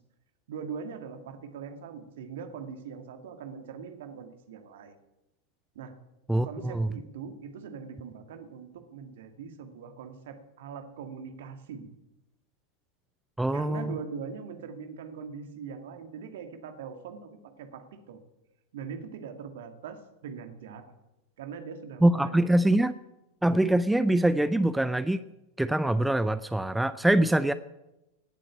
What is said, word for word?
Dua-duanya adalah partikel yang sama, sehingga kondisi yang satu akan mencerminkan kondisi yang lain. Nah, konsep oh. itu itu sedang dikembangkan untuk menjadi sebuah konsep alat komunikasi. Oh. Karena dua-duanya mencerminkan kondisi yang lain. Jadi kayak kita telepon tapi pakai partikel. Dan itu tidak terbatas dengan jarak. Karena dia sudah Oh, aplikasinya aplikasinya bisa jadi bukan lagi kita ngobrol lewat suara. Saya bisa lihat